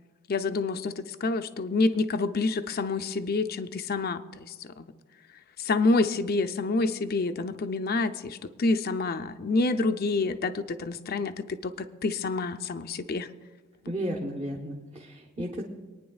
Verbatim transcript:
Я задумалась, то, что ты сказала, что нет никого ближе к самой себе, чем ты сама. То есть, э, вот самой себе, самой себе это напоминать, и что ты сама, не другие дадут это настроение, а ты, ты только ты сама, самой себе. Верно, верно. И это